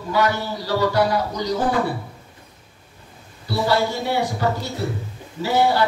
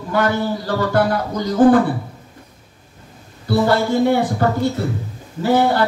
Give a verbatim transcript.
mari lewatana uli umum. Tumpai ini seperti itu. Ne